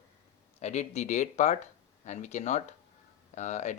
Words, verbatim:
edit the date part, and we cannot uh, edit